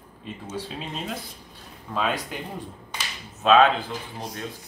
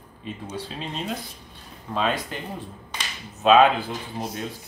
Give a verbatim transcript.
e duas femininas, mas temos vários outros modelos